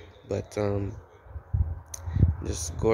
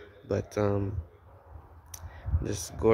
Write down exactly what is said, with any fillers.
But um, just go